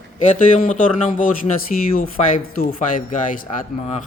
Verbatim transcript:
Ito yung motor ng Vogue na C U five twenty-five guys at mga